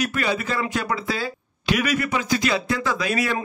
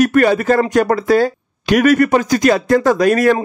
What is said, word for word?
TDP అధికారం చేపడితే TDP పరిస్థితి అత్యంత దయనీయం